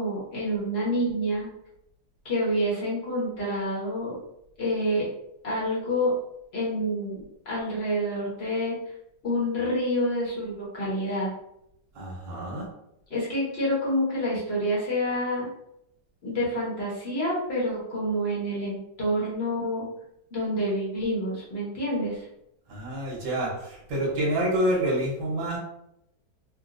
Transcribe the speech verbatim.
en una niña que hubiese encontrado eh, algo en alrededor de un río de su localidad. Es que quiero como que la historia sea de fantasía, pero como en el entorno donde vivimos, ¿me entiendes? Ah, ya. Pero tiene algo de realismo más.